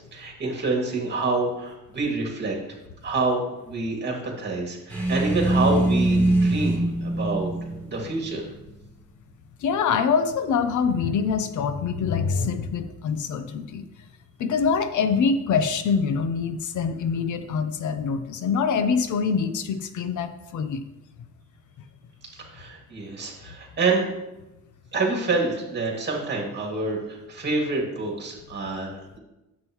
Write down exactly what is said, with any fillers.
influencing how we reflect, how we empathize, and even how we dream about the future. Yeah, I also love how reading has taught me to like sit with uncertainty. Because not every question, you know, needs an immediate answer I've noticed. And not every story needs to explain that fully. Yes. And have you felt that sometimes our favorite books are